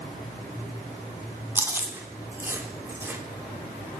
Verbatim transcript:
(no speech)